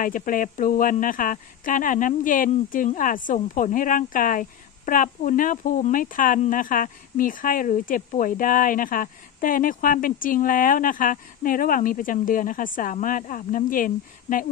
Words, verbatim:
จะแปรปรวนนะคะการอาบน้ำเย็นจึงอาจส่งผลให้ร่างกายปรับอุณหภูมิไม่ทันนะคะมีไข้หรือเจ็บป่วยได้นะคะแต่ในความเป็นจริงแล้วนะคะในระหว่างมีประจำเดือนนะคะสามารถอาบน้ำเย็นใน